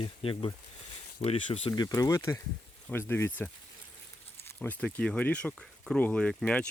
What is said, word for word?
якби вирішив собі привити. Ось дивіться. Ось такий горішок, круглий як м'яч.